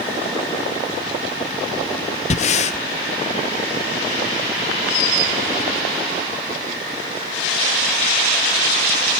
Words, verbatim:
(no speech)